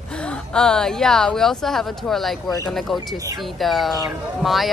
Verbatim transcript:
Uh, yeah, we also have a tour, like we're gonna go to see the Maya